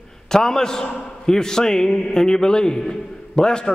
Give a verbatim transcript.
Thomas, you've seen and you believed. Blessed are